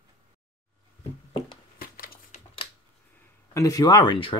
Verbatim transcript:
And if you are interested,